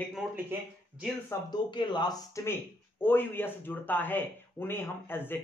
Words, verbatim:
एक नोट लिखें, जिन शब्दों के लास्ट में ओ यू एस जुड़ता है उन्हें हम एडजेक्टिव